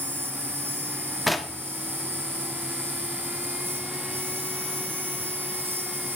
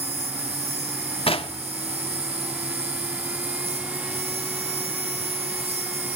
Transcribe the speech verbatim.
(no speech)